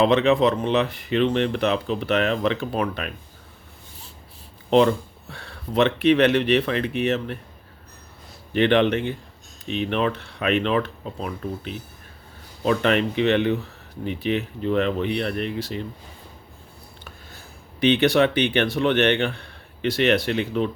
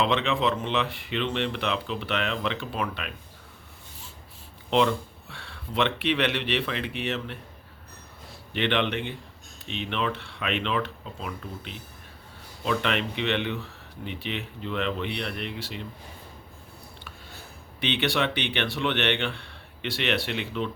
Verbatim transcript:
Power का formula शुरू में बता आपको बताया वर्क अपॉन टाइम, और वर्क की वैल्यू जे फाइंड की है हमने, ये डाल देंगे ई not I not upon two T, और टाइम की वैल्यू नीचे जो है वही आ जाएगी सेम। टी के साथ टी कैंसिल हो जाएगा, इसे ऐसे लिख दो